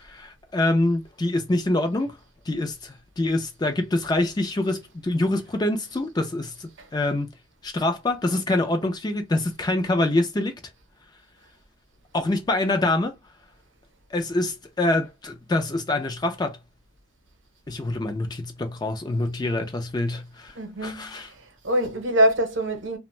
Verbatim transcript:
Ähm, die ist nicht in Ordnung. Die ist, die ist, da gibt es reichlich Juris, Jurisprudenz zu. Das ist ähm, strafbar. Das ist keine Ordnungswidrigkeit. Das ist kein Kavaliersdelikt. Auch nicht bei einer Dame. Es ist, äh, das ist eine Straftat. Ich hole meinen Notizblock raus und notiere etwas wild. Mhm. Und wie läuft das so mit Ihnen?